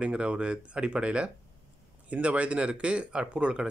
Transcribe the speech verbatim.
அப்படிங்கிற ஒரு அடிப்படையில் இந்த வயதினருக்கு அப்ரூவல் கிடைச்சி